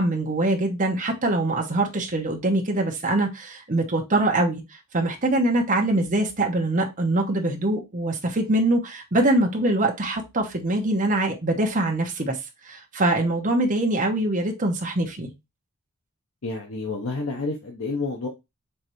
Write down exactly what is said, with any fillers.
من جوايا جدًا، حتى لو ما أظهرتش للي قدّامي كده، بس أنا متوترة أوي، فمحتاجة إن أنا أتعلم إزاي أستقبل الن النقد بهدوء واستفيد منه، بدل ما طول الوقت حاطة في دماغي إن أنا عا بادافع عن نفسي بس، فالموضوع مضايقني أوي ويا ريت تنصحني فيه. يعني والله أنا عارف قد إيه الموضوع